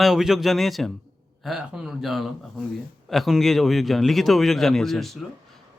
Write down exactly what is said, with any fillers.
অভিযোগ জানিয়েছেন? হ্যাঁ, এখন জানালাম, এখন গিয়ে এখন গিয়ে অভিযোগ জানান, লিখিত অভিযোগ জানিয়েছেন?